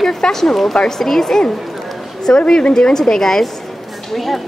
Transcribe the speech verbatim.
Your fashionable varsity is in. So what have we been doing today, guys? We have